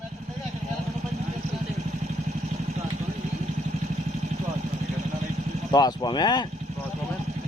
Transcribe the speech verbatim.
Tós, pô, né?